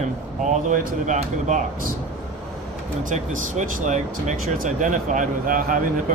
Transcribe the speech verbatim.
all the way to the back of the box. I'm going to take this switch leg to make sure it's identified without having to put